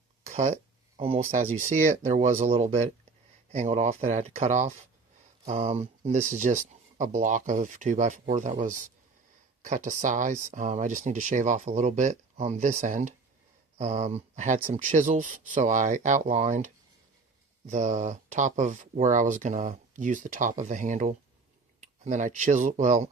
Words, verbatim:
cut almost as you see it. There was a little bit angled off that I had to cut off. Um, and this is just a block of two by four that was cut to size. Um, I just need to shave off a little bit on this end. Um, I had some chisels, so I outlined the top of where I was going to use the top of the handle. And then I chiseled, well,